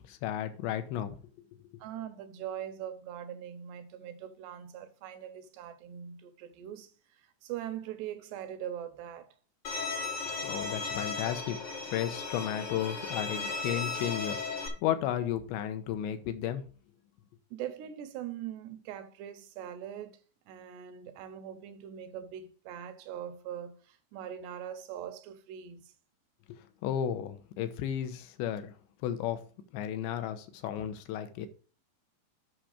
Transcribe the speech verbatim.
sad right now. Ah, the joys of gardening. My tomato plants are finally starting to produce, so I'm pretty excited about that. Oh, that's fantastic. Fresh tomatoes are a game changer. What are you planning to make with them? Definitely some caprese salad, and I'm hoping to make a big batch of uh, marinara sauce to freeze. Oh, a freezer full of marinara sounds like a